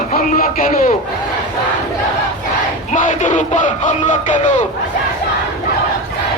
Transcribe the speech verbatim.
হামলা কেন? মায়েদের উপর হামলা কেন?